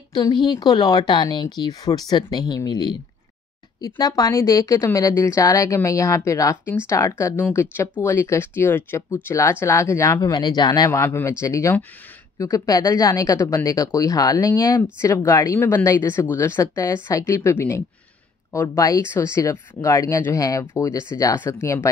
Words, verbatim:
तुम्ही को लौट आने की फुर्सत नहीं मिली। इतना पानी देख के तो मेरा दिल चाह रहा है कि मैं यहाँ पे राफ्टिंग स्टार्ट कर दूँ, कि चप्पू वाली कश्ती और चप्पू चला चला के जहाँ पे मैंने जाना है वहाँ पे मैं चली जाऊँ, क्योंकि पैदल जाने का तो बंदे का कोई हाल नहीं है। सिर्फ गाड़ी में बंदा इधर से गुजर सकता है, साइकिल पे भी नहीं, और बाइक्स और सिर्फ गाड़ियाँ जो हैं वो इधर से जा सकती हैं।